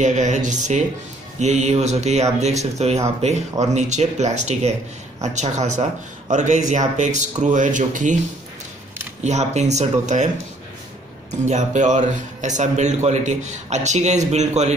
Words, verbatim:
किया गया है जिससे ये ये हो सके। आप देख सकते हो यहाँ पे, और नीचे प्लास्टिक है अच्छा खासा। और गाइज यहाँ पे एक स्क्रू है जो कि यहाँ पे इंसर्ट होता है यहाँ पे, और ऐसा बिल्ड क्वालिटी अच्छी गाइज बिल्ड क्वालिटी